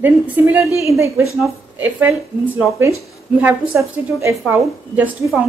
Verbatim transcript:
Then similarly in the equation of F L means lock range, you have to substitute F out just to be found